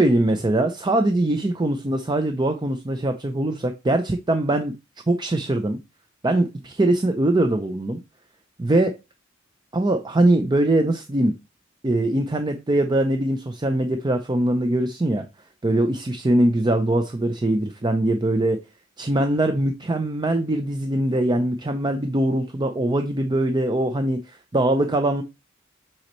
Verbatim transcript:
söyleyeyim mesela. Sadece yeşil konusunda, sadece doğa konusunda şey yapacak olursak gerçekten ben çok şaşırdım. Ben bir keresinde Iğdır'da bulundum ve ama hani böyle nasıl diyeyim e, internette ya da ne bileyim sosyal medya platformlarında görürsün ya böyle o İsviçre'nin güzel doğasıdır şeyidir falan diye böyle çimenler mükemmel bir dizilimde yani mükemmel bir doğrultuda ova gibi böyle o hani dağlık alan